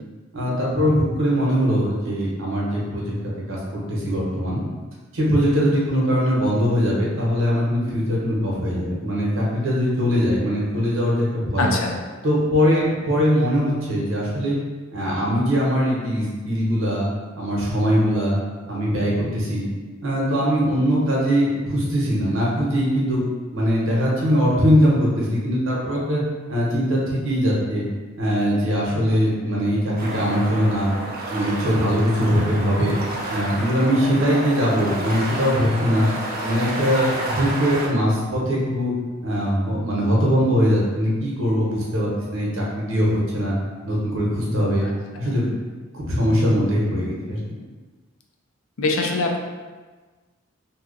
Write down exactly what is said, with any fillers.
আ তারপর হুট করে মনে হলো যে আমার যে প্রজেক্টটাতে কাজ করতেছি বর্তমান, সেই প্রজেক্টটা যদি কোনো কারণে বন্ধ হয়ে যাবে তাহলে আমার কিন্তু ফিউচার কিন্তু অফ হয়ে যাবে। মানে চাকরিটা যদি চলে যায়, মানে চলে যাওয়ার যে একটা ভয়। আচ্ছা। তো পরে, পরে মনে হচ্ছে যে আসলে আ আমি যে আমার এই যে স্কিল গুলা, আমার সময়গুলা আমি ব্যয় করতেছি, আ তো আমি অন্য কাজে খুঁজতেছি না। না খুঁজেই কিন্তু মানে দেখা যাচ্ছে আমি অর্থ ইনকাম করতেছি। কিন্তু তারপরেও একটা আ চিন্তা থেকেই যাচ্ছে অ্যা যে আসলে মানে এই চাকরিটা আমার জন্য না। মানে এর চেয়েও ভালো কিছু হতে হবে। অ্যা কিন্তু আমি সেটাই যে যাবো মানে সেটাও হচ্ছে না। মানে একটা হুট করে একটা মাঝপথে একটু আ অ মানে হতভম্ব হয়ে যাচ্ছি। মানে কি করব বুঝতে পারতেছি না। এই চাকরি দিয়েও হচ্ছে না। নতুন করে খুঁজতে হবে। আচ্ছা। আসলে খুব সমস্যার মধ্যেই পড়ে গেছি আরকি। বেশ আসলে আপ